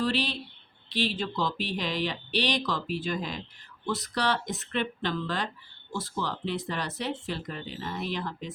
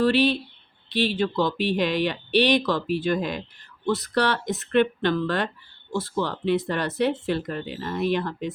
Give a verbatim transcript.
Theory की जो copy है या ए कॉपी जो है उसका स्क्रिप्ट नंबर उसको आपने इस तरह से फिल कर देना है। यहाँ पे